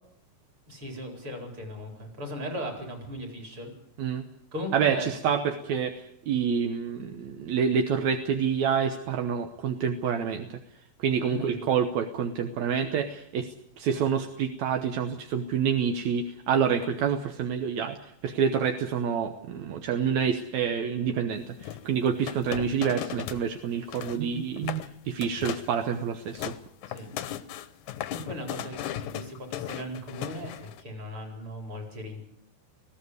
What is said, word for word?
Sì, sì, sì, era contento comunque. Però se non erro applica un Community Official. Mm. Comunque... Vabbè, ci sta perché i, le, le torrette di A I sparano contemporaneamente. Quindi comunque mm. il colpo è contemporaneamente e se sono splittati, diciamo, se ci sono più nemici, allora in quel caso forse è meglio gli A I, perché le torrette sono, cioè ognuna è indipendente, quindi colpiscono tre nemici diversi, mentre invece con il corvo di, di Fish spara sempre lo stesso. Sì. Poi una cosa che questi quattro tirano in comune è che non hanno molti ring.